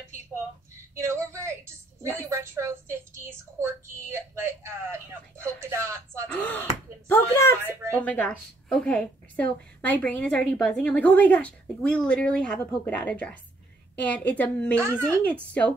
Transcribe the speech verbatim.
people. You know, we're very, just really yeah. retro, fifties, quirky, like, uh, you know, polka dots, lots of pink and polka dots! Vibrant. Oh my gosh. Okay, so my brain is already buzzing. I'm like, oh my gosh, like, we literally have a polka dot dress. And it's amazing. Ah. It's so